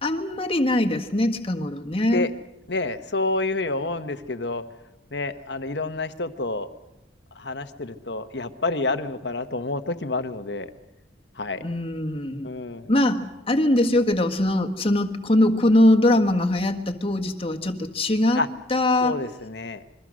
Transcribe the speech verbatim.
あんまりないですね、近頃ね。で、ね、そういう風に思うんですけど、ね、あの、いろんな人と話してると、やっぱりあるのかなと思う時もあるので、はうーい。うん。ん。まあ、あるんでしょうけど、そのその、このこのドラマが流行った当時とはちょっと違っあ、そうたですね。